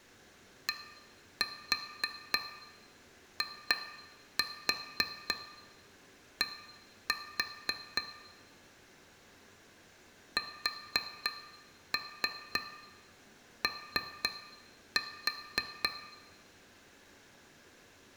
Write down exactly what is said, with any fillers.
(no speech)